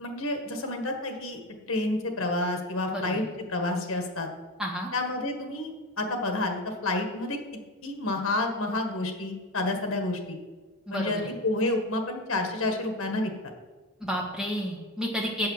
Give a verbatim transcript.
म्हणजे जसं म्हणतात ना, की ट्रेनचे प्रवास किंवा बरोबर. फ्लाइटचे प्रवास जे असतात, हां, हां. त्यामध्ये तुम्ही आता बघाल तर फ्लाइटमध्ये किती महाग-महाग गोष्टी, साध्या-साध्या गोष्टी म्हणजे बरोबर अगदी आहे. पोहे, उपमा पण चारशे चारशे रुपयांना विकतात. बापरे! मी कधी केलं